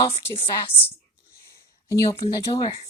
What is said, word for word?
off too fast. And you open the door.